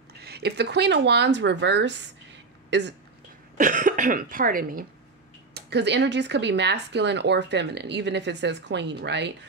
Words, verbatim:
If the Queen of Wands reverse is, pardon me, because energies could be masculine or feminine, even if it says queen, right?